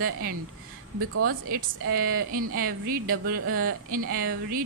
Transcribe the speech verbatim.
the end, because it's uh, in every double uh, in every